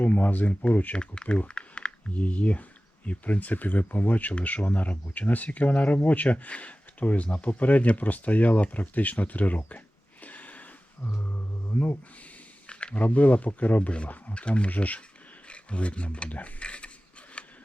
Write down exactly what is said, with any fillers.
Магазин поруч, я купив її і в принципі ви побачили, що вона робоча. Наскільки вона робоча, хто і знає. Попередня простояла практично три роки. Е, ну, робила поки робила, а там вже ж видно буде.